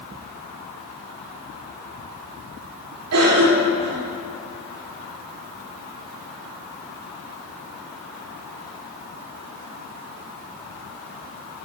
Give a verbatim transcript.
(no speech)